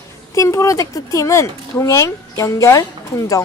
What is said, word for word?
팀 프로젝트 팀은 동행, 연결, 동정